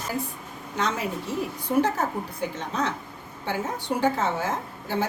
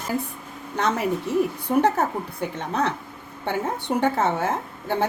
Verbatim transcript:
Friends, நாம் இன்றைக்கி சுண்டக்காய் கூட்டு சேர்க்கலாமா? பாருங்கள், சுண்டக்காவை இந்த மாதிரி